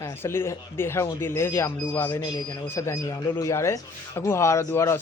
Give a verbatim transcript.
အဲစလစ်ဒီဟောင်းဒီလဲစရာမလိုပါပဲနဲ့လေကျွန်တော်စက်တန်ကြီးအောင်လုပ်လို့ရတယ်အခုဟာတော့သူကတော့